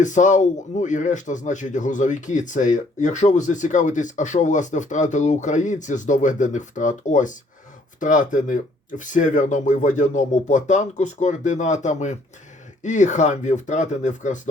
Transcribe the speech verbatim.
САУ, ну і решта, значить, грузовики. Це, якщо ви зацікавитесь, а що, власне, втратили українці з доведених втрат, ось, втратені в Сєвєрному і Водяному по танку з координатами, і Хамві втратені в Краснодарі.